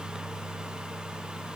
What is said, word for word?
(no speech)